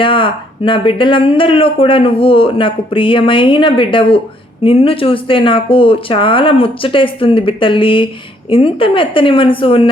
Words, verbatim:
నా బిడ్డలందరిలో కూడా నువ్వు నాకు ప్రియమైన బిడ్డవు, నిన్ను చూస్తే నాకు చాలా ముచ్చటేస్తుంది బిడ్డల్లి, ఇంత మెత్తని మనసు ఉన్న